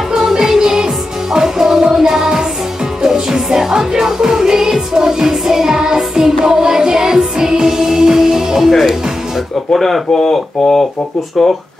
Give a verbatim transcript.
Komieniec okolo nás točí sa o trochu víc, fotí si nás tým pohľadem svým. OK, tak pôjdeme po, po, po kuskoch.